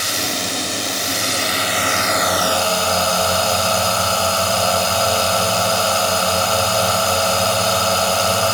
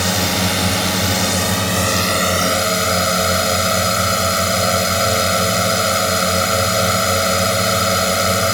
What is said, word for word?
(no speech)